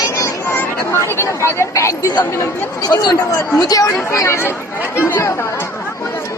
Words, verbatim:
मुझे